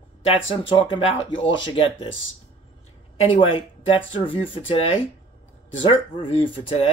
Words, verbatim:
That's what I'm talking about. You all should get this. Anyway, that's the review for today. Dessert review for today.